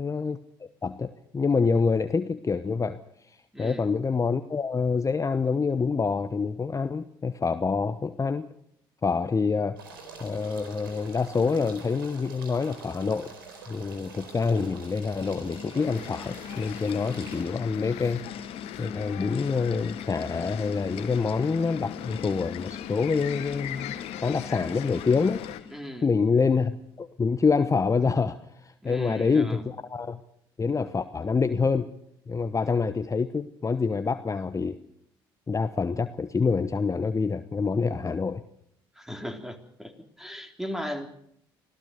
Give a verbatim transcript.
Nó tật đấy, nhưng mà nhiều người lại thích cái kiểu như vậy. Đấy, Ừm. còn những cái món, ơ, dễ ăn giống như bún bò thì mình cũng ăn, hay phở bò cũng ăn. Phở thì, ờ, ờ, đa số là thấy nói là phở Hà Nội, thì thực ra thì mình lên Hà Nội mình cũng ít ăn phở, lên trên đó thì chủ yếu ăn mấy cái cái, a, bún, ơ, chả hay là những cái món nó đặc thù ở một số cái cái quán đặc sản rất nổi tiếng đấy. Ừm. Mình lên Hà Nội mình chưa ăn phở bao giờ. Bên ngoài đấy Ừm, thì thực ra ờ. hiếm là phở ở Nam Định hơn, nhưng mà vào trong này thì thấy cứ món gì ngoài Bắc vào thì đa phần chắc phải chín mươi phần trăm là nó ghi là cái món này ở Hà Nội. Nhưng mà